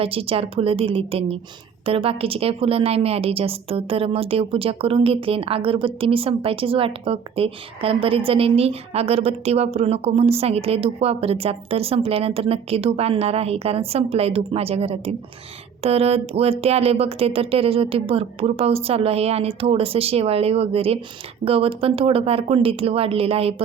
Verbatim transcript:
ची चार फुलं दिली त्यांनी, तर बाकीची काही फुलं नाही मिळाली जास्त. तर मग देवपूजा करून घेतली आणि अगरबत्ती मी संपायचीच वाट बघते, कारण बरेच जणांनी अगरबत्ती वापरू नको म्हणून सांगितले, धूप वापरत जा. तर संपल्यानंतर नक्की धूप आणणार आहे, कारण संपला आहे धूप माझ्या घरातील. तर वरती आले बघते तर टेरेसवरती भरपूर पाऊस चालू आहे आणि थोडंसं शेवाळे वगैरे गवत पण थोडंफार कुंडीतील वाढलेलं आहे.